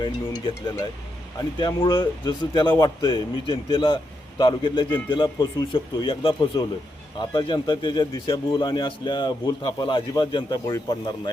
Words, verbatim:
मिळून घेतलेला आहे आणि त्यामुळं जसं त्याला वाटतंय मी जनतेला तालुक्यातल्या जनतेला फसवू शकतो, एकदा फसवलं, आता जनता त्याच्या दिशाभूल आणि असल्या भूल थापाला अजिबात जनता बळी पडणार नाही.